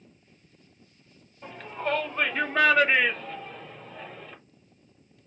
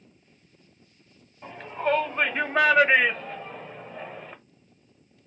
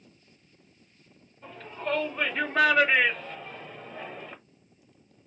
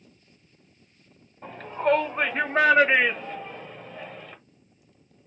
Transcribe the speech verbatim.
Oh, the humanities!